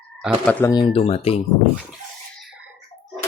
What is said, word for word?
Apat lang yung dumating.